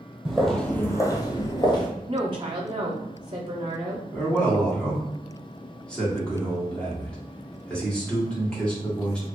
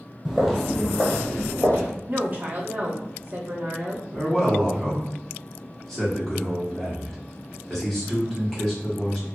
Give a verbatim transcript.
No, child, no, said Bernardo. Farewell, Otto, said the good old lad, as he stooped and kissed the boy's